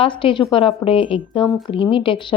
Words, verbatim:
આ સ્ટેજ ઉપર આપણે એકદમ ક્રીમી ટેક્સચર